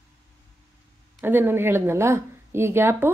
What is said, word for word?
ಅದೇ ನಾನು ಹೇಳಿದ್ನಲ್ಲ, ಈ ಗ್ಯಾಪು